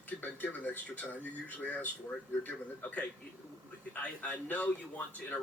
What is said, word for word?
You've been given extra time. You usually ask for it. You're given it. Okay, I, I know you want to interrupt.